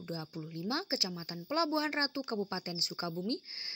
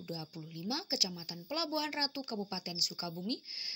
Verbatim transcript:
dua puluh lima, Kecamatan Pelabuhan Ratu, Kabupaten Sukabumi,